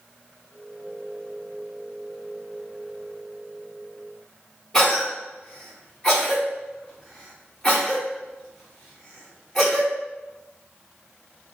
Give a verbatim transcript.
(no speech)